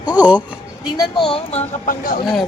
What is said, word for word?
Oo. Tingnan mo, mga kapangga.